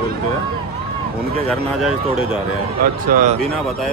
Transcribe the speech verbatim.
बोलते हैं, उनके घर नाजायज तोड़े जा रहे हैं। अच्छा, बिना बताए